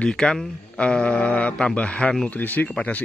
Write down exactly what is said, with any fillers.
berikan uh, tambahan nutrisi kepada si